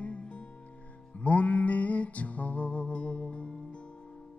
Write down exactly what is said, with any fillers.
못 잊어